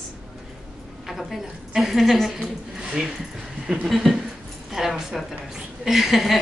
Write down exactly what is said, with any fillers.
A capella. Sí, sí, sí. Täällä vasta ottaras.